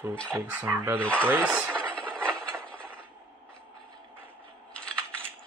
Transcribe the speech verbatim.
to take some better place.